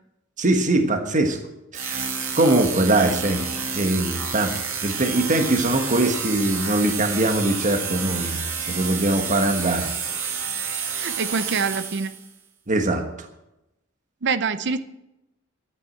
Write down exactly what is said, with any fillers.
Sì, sì, pazzesco. Comunque, dai, senti, eh, tanto, il te- i tempi sono questi, non li cambiamo di certo noi, ce lo dobbiamo fare andare. E quel che è alla fine. Esatto. Beh, dai, ci